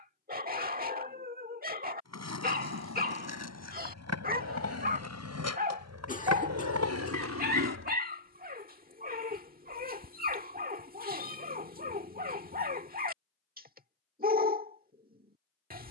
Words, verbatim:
(no speech)